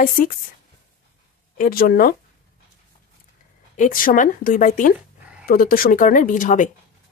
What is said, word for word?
Six এর জন্য x সমান দুই বাই তিন প্রদত্ত সমীকরণের বীজ হবে।